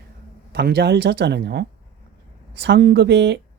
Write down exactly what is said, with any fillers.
방자할 자자는요, 상급의